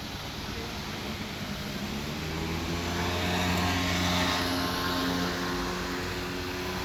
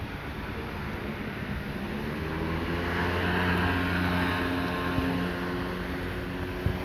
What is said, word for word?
(no speech)